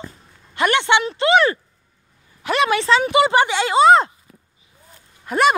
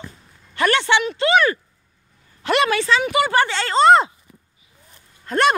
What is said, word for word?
Hala santul. Hala may santul pa di ay oh. Hala